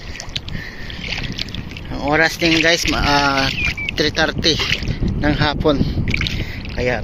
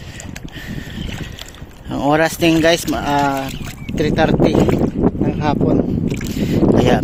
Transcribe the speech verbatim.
Ang oras din guys, uh, three thirty ng hapon. Kaya